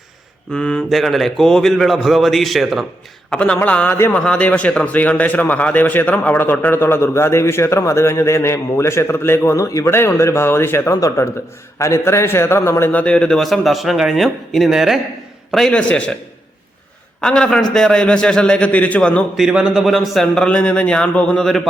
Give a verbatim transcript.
ഇതേ കണ്ടല്ലേ, കോവിൽവിള ഭഗവതി ക്ഷേത്രം. അപ്പം നമ്മൾ ആദ്യം മഹാദേവ ക്ഷേത്രം, ശ്രീകണ്ഠേശ്വരം മഹാദേവ ക്ഷേത്രം, അവിടെ തൊട്ടടുത്തുള്ള ദുർഗാദേവി ക്ഷേത്രം, അത് കഴിഞ്ഞ് ഇതേ മൂലക്ഷേത്രത്തിലേക്ക് വന്നു. ഇവിടെ ഉണ്ടൊരു ഭഗവതി ക്ഷേത്രം തൊട്ടടുത്ത്. അതിന് ഇത്രയും ക്ഷേത്രം നമ്മൾ ഇന്നത്തെ ഒരു ദിവസം ദർശനം കഴിഞ്ഞു. ഇനി നേരെ റെയിൽവേ സ്റ്റേഷൻ. അങ്ങനെ ഫ്രണ്ട്സ്, ദേ റെയിൽവേ സ്റ്റേഷനിലേക്ക് തിരിച്ചു വന്നു. തിരുവനന്തപുരം സെൻട്രലിൽ നിന്ന് ഞാൻ പോകുന്നത് ഒരു